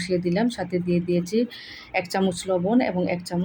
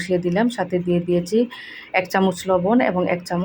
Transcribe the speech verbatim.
বসিয়ে দিলাম, সাথে দিয়ে দিয়েছি এক চামচ লবণ এবং এক চামচ